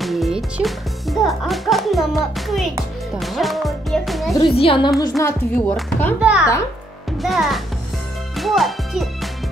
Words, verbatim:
клейчик. Да, а как нам открыть? Так. Друзья, нам нужна отвертка. Да. Да. Да. Вот.